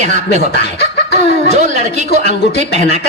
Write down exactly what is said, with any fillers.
हाथ में होता है। जो लड़की को अंगूठी पहनाकर